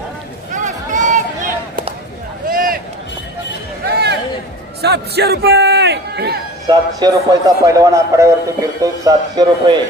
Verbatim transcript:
सातशे रुपये सातशे रुपयाचा पैलवान आकड्यावरती फिरतोय. सातशे रुपये